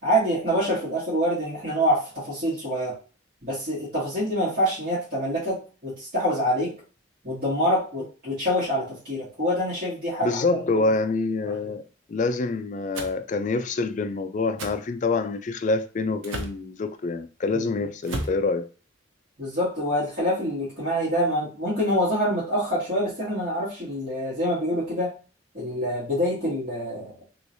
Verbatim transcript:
عادي، احنا بشر في الاخر، وارد ان احنا نقع في تفاصيل صغيره، بس التفاصيل دي ما ينفعش ان هي تتملكك وتستحوذ عليك وتدمرك وت- وتشوش على تفكيرك. هو ده انا شايف دي حاجه. بالظبط. هو يعني آه، لازم آه، كان يفصل بين الموضوع. احنا عارفين طبعا ان في خلاف بينه وبين زوجته، يعني كان لازم يفصل. انت ايه رأيك؟ بالظبط، هو الخلاف الاجتماعي ده ما- ممكن هو ظهر متاخر شويه، بس احنا ما نعرفش ال- زي ما بيقولوا كده ال- بدايه